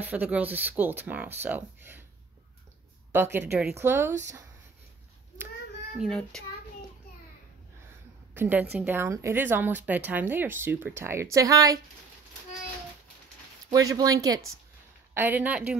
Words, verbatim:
for the girls' school tomorrow. So, bucket of dirty clothes. Mama, you know, condensing down. It is almost bedtime. They are super tired. Say hi. Hi. Where's your blankets? I did not do